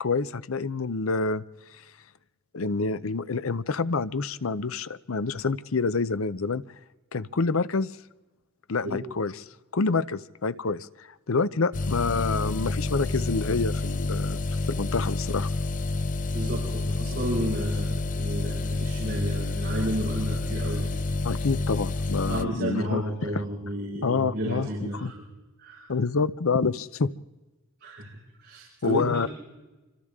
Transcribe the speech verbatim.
كويس، هتلاقي إن ال إن الم ال المنتخب ما عندوش ما عندوش ما عندوش أسامي كتيرة زي زمان، زمان كان كل مركز لأ لعيب إمم. كويس، كل مركز لعيب كويس، دلوقتي لأ، ما ما فيش مراكز اللي هي في ال في المنتخب الصراحة. بالضبط، خصوصًا ال الشمال يعني معاه منه أجمل كتير أوي. أكيد طبعًا، ما عامل زي المهاجم كده وبي آه، بيلعب آه، فيه. بالضبط معلش. و